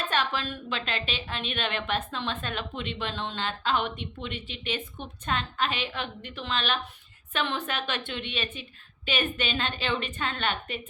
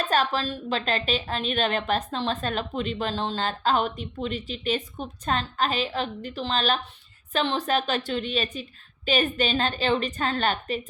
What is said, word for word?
आज आपण बटाटे आणि रव्यापासून मसाला पुरी बनवणार आहोत। ती पुरीची टेस्ट खूप छान आहे, अगदी तुम्हाला समोसा कचोरी याची टेस्ट देणार एवढी छान लागते।